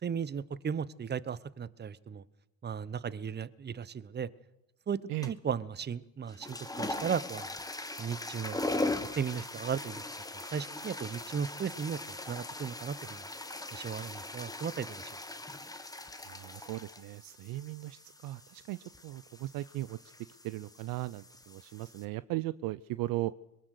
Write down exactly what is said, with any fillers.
睡眠時の呼吸もちょっと意外と浅くなっちゃう人も、まあ、中にはいるらいるらしいので、そういった時に、ええ。こう、あの、ま、しんまあ、深呼吸をしたら、こう、あの、日中の、こう、睡眠の質が上がるということで、こう、最終的には、こう、日中のストレスにも、こう、繋がってくるのかなという風な印象はあるんですが、そのあたりどうでしょうか？ああ、そうですね。睡眠の質か。確かにちょっとここ最近落ちてきてるのかななんて気もしますね。やっぱりちょっと日頃